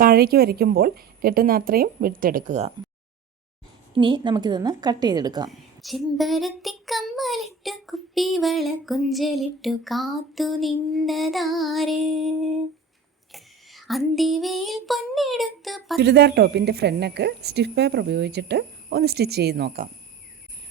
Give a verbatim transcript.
താഴേക്ക് വരയ്ക്കുമ്പോൾ കിട്ടുന്ന അത്രയും വിട്ടെടുക്കുക. ഇനി നമുക്കിതൊന്ന് കട്ട് ചെയ്തെടുക്കാം. ചെമ്പരത്തിക്കമ്മലിട്ടു കുപ്പിവള കുഞ്ചലിട്ടു കാത്തു നിന്നതാര്, അന്തിവയിൽ പൊന്നെടുത്തു. ചുരിദാർ ടോപ്പിൻ്റെ ഫ്രണ്ട് നെക്ക് സ്റ്റിഫ് പേപ്പർ ഉപയോഗിച്ചിട്ട് ഒന്ന് സ്റ്റിച്ച് ചെയ്ത് നോക്കാം.